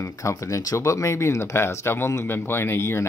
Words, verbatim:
Confidential, but maybe in the past. I've only been playing a year now.